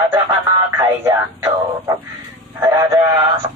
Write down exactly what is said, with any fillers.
राजा का ना खाई जा तो राजा